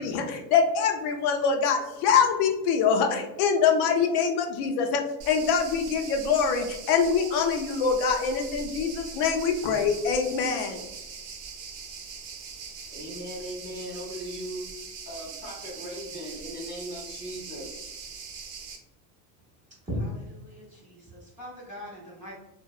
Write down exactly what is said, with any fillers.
that everyone, Lord God, shall be filled in the mighty name of Jesus. And God, we give you glory and we honor you, Lord God. And it's in Jesus' name we pray. Amen. Amen, amen. Over to you, uh, Prophet Raven, in the name of Jesus. Hallelujah, Jesus. Father God, in the mighty